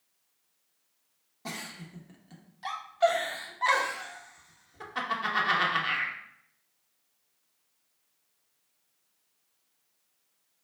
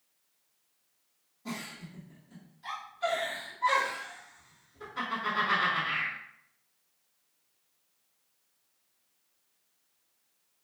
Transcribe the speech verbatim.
(no speech)